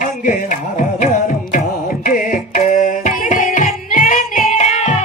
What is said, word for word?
அங்கே நாரதரும்